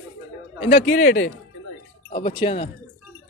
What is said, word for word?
इंदा की रेट है अब बच्चों का